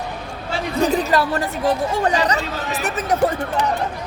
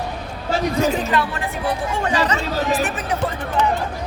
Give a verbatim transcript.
Nagreklamo na si Gogo. Oh, wala ka. Snipping the ball pa.